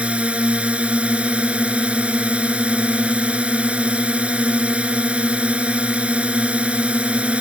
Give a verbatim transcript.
(no speech)